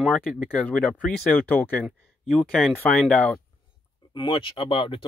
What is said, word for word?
market, because with a pre-sale token you can find out much about the token.